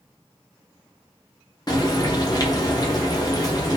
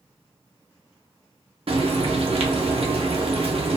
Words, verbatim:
(no speech)